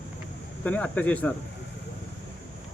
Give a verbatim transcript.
తని హత్య చేసినారు.